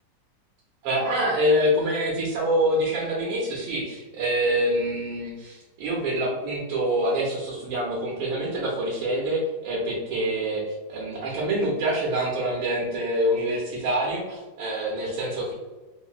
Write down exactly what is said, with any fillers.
Eh, ah, eh, come ti stavo dicendo all'inizio, sì, ehm, io per l'appunto adesso sto studiando completamente da fuori sede eh, perché ehm, anche a me non piace tanto l'ambiente universitario, eh, nel senso che